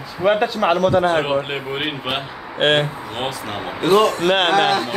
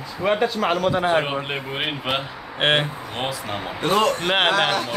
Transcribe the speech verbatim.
Guardaci male, mo te ne ecco. Le burin, eh? Mosnamo. No, no.